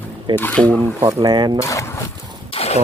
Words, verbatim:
เป็นปูนพอร์ตแลนด์เนาะ